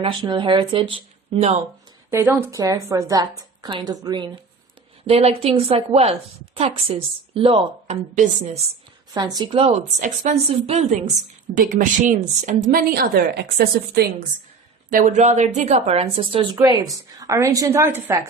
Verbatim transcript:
national heritage. No, they don't care for that kind of green. They like things like wealth, taxes, law and business, fancy clothes, expensive buildings, big machines and many other excessive things. They would rather dig up our ancestors' graves, our ancient artifacts,